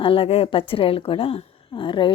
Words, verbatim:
అలాగే పచ్చిరొయ్యలు కూడా రొయ్యలు